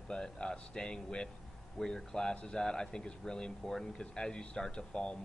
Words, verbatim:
but uh, staying with where your class is at, I think, is really important, because as you start to fall